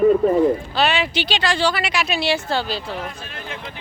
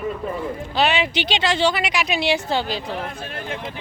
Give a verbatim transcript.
Ticket ওখানে কাটে নিয়ে আসতে হবে তো।